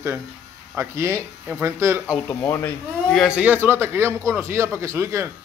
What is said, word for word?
Aquí enfrente del Automoney. Y enseguida está una taquería muy conocida para que se ubiquen.